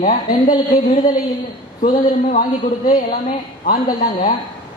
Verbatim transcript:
பெண்களுக்கு விடுதலையில் சுதந்திரமே வாங்கி கொடுத்து எல்லாமே ஆண்கள் தாங்க.